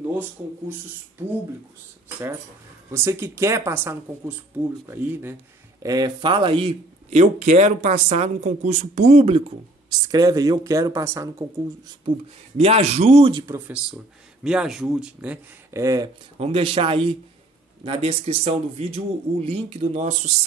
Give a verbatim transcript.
nos concursos públicos, certo? Você que quer passar no concurso público aí, né? É, fala aí, eu quero passar num concurso público. Escreve aí, eu quero passar no concurso público. Me ajude, professor. Me ajude, né? É, vamos deixar aí na descrição do vídeo o, o link do nosso